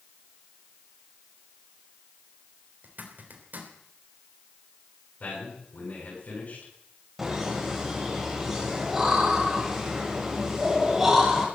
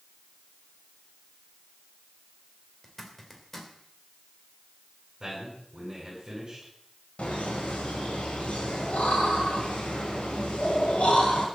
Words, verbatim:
Then, when they had finished,